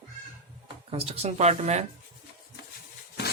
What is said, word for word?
construction part में